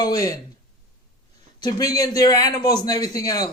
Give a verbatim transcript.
in to bring in their animals and everything else.